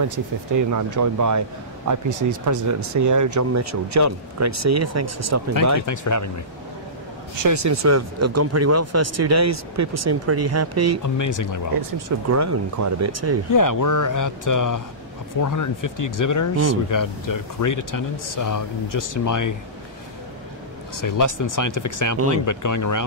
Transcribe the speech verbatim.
twenty fifteen, and I'm joined by I P C's President and C E O, John Mitchell. John, great to see you. Thanks for stopping Thank by. Thank you. Thanks for having me. Show seems to have, have gone pretty well the first two days. People seem pretty happy. Amazingly well. It seems to have grown quite a bit too. Yeah, we're at uh, four hundred fifty exhibitors. Mm. We've had uh, great attendance. Uh, and just in my, say, less than scientific sampling, mm. but going around.